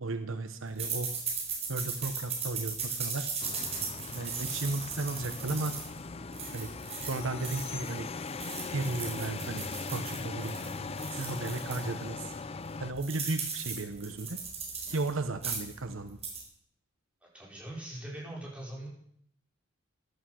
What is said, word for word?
oyunda vesaire. O World of Warcraft'ta oynuyorduk o sıralar. Yani achievement sen olacaktın ama hani sonradan dedin ki hani eminim ben hani sonuçta siz o emek harcadınız. Hani o bile büyük bir şey benim gözümde. Ki orada zaten beni kazandın. Tabii canım, siz de beni orada kazandın.